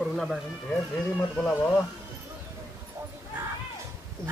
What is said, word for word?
Corona बैठे ढेर ढेरी मत बोला वो।